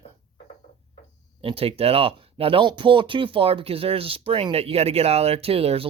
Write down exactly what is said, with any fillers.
and take that off. Now don't pull too far because there's a spring that you got to get out of there too. There's a